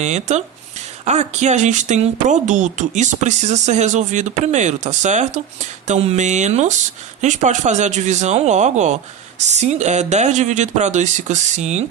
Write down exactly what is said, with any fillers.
Aqui a gente tem um produto, isso precisa ser resolvido primeiro, tá certo? Então, menos, a gente pode fazer a divisão logo, ó, dez dividido para dois fica cinco.